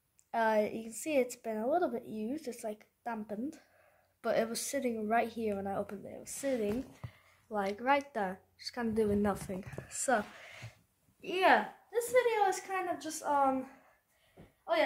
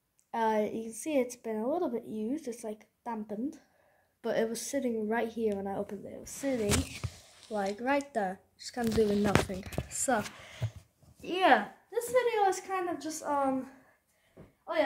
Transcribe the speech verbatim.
Uh, you can see it's been a little bit used. It's like dampened, but it was sitting right here when I opened it. It was sitting like right there, just kind of doing nothing. So yeah, this video is kind of just um.